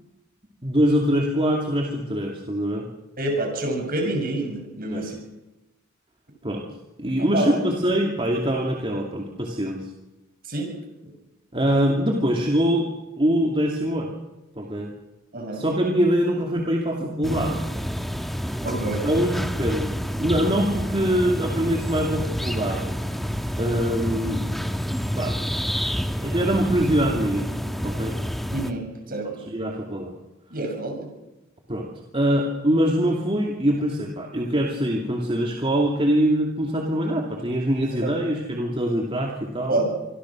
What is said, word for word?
dois ou três quartos, o resto três, estás a ver? É pá, desceu um bocadinho ainda, mesmo assim. Pronto. E, mas sempre passei, pá, eu estava naquela, pronto, paciência. Sim. Uh, depois chegou o décimo ano, ok? Uhum. Só que a minha ideia nunca foi para ir para a faculdade. Ok. Não, não porque aprendi mais na faculdade. Um, pá, era uma curiosidade minha, ok? Uhum. Certo. Chegar à faculdade. E é falta. Pronto. Uh, mas não fui e eu pensei, pá, eu quero sair, quando sair da escola, quero ir começar a trabalhar, pá, tenho as minhas ideias, quero metê-las em prática e tal.